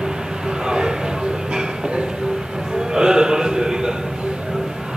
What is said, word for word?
Ahora te pones de ahorita.